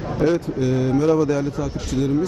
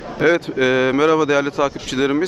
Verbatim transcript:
Evet, e, merhaba değerli takipçilerimiz.